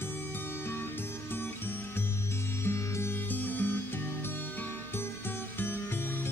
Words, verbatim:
(no speech)